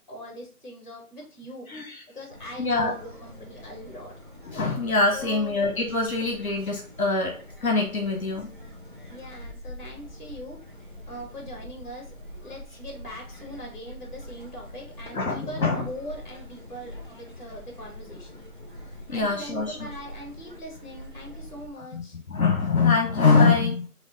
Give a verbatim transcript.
all these things off with you because I Yeah, love the company a lot. yeah, same So here. It was really great dis- uh, connecting with you. yeah, so thanks to you uh, for joining us. Let's get back soon again with the same topic and even more and deeper with uh, the conversation. Yeah, Until then, sure, bye sure. bye and keep listening. Thank you so much. Thank you. Bye.